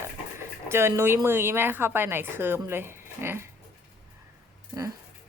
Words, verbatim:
เจอนุ้ยมือแม่เข้าไปไหนเคิมเลยนะ